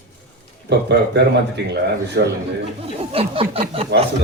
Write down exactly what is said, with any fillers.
இப்போ பேரை மாத்திட்டீங்களா? விஷுவல் வாசு